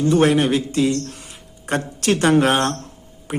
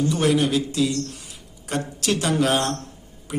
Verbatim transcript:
హిందువైన వ్యక్తి ఖచ్చితంగా